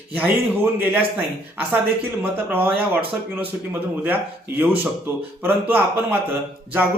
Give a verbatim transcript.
ह्याही होऊन गेल्याच नाही असा देखील मतप्रवाह या व्हॉट्सअप युनिव्हर्सिटीमधून उद्या येऊ शकतो. परंतु आपण मात्र जागरूक